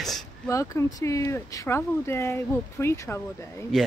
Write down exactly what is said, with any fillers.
Welcome to travel day, well pre-travel day. Yeah.